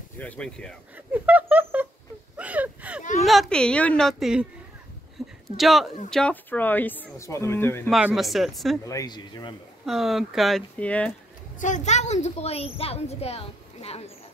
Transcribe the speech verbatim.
You guys Winky out. Naughty, you're naughty. Jo Joffroy's That's what they were doing marmosets. In Malaysia, do you remember? Oh God, yeah. So that one's a boy, that one's a girl, and that one's a girl.